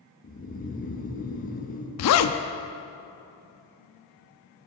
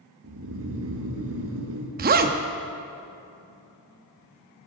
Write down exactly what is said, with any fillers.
(no speech)